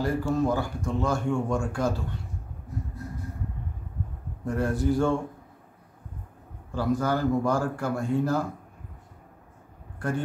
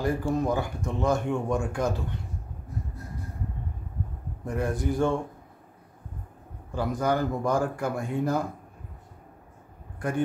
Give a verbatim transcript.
अस्सलामुअलैकुम वरहमतुल्लाहि वबरकातुह। मेरे अजीज़ों, रमज़ान मुबारक का महीना करीब